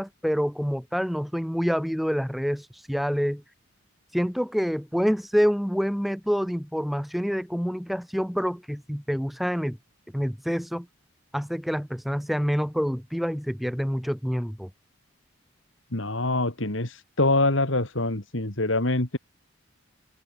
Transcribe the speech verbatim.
pero como tal no soy muy habido de las redes sociales. Siento que pueden ser un buen método de información y de comunicación, pero que si se usan en, ex- en exceso, hace que las personas sean menos productivas y se pierde mucho tiempo. No, tienes toda la razón, sinceramente.